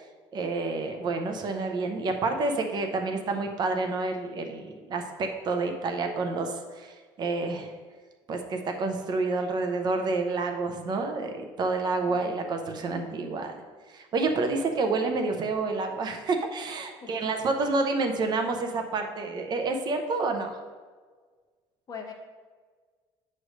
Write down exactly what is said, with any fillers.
Eh, bueno, suena bien. Y aparte sé que también está muy padre, ¿no? El, el aspecto de Italia con los, eh, pues que está construido alrededor de lagos, ¿no? De todo el agua y la construcción antigua. Oye, pero dice que huele medio feo el agua, que en las fotos no dimensionamos esa parte. ¿E- ¿Es cierto o no? Pues